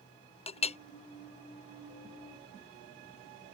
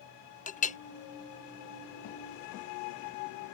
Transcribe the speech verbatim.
(no speech)